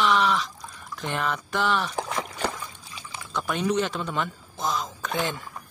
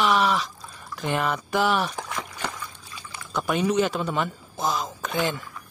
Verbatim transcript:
Ah, ternyata kapal induk ya teman-teman. Wow, keren.